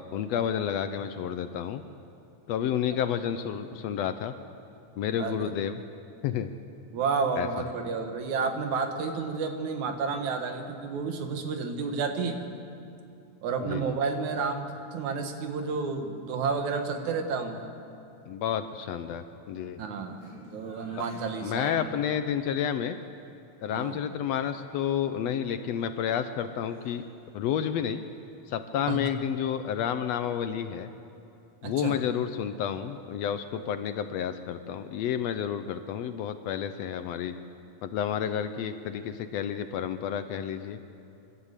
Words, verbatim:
उनका भजन लगा के मैं छोड़ देता हूँ। तो अभी उन्हीं का भजन सुन रहा था, मेरे गुरुदेव। वाह वाह, बहुत बढ़िया। ये आपने बात कही तो मुझे अपनी माता राम याद आ गई, क्योंकि वो भी सुबह सुबह जल्दी उठ जाती है और अपने मोबाइल में राम मानस की वो जो दोहा वगैरह चलते रहता हूँ। बहुत शानदार जी। हाँ, तो हनुमान चालीसा। मैं अपने दिनचर्या में रामचरितमानस तो नहीं, लेकिन मैं प्रयास करता हूँ कि रोज भी नहीं, सप्ताह में एक दिन जो राम नामावली है अच्छा। वो मैं ज़रूर सुनता हूँ या उसको पढ़ने का प्रयास करता हूँ। ये मैं ज़रूर करता हूँ। ये बहुत पहले से है हमारी, मतलब हमारे घर की एक तरीके से कह लीजिए परंपरा कह लीजिए।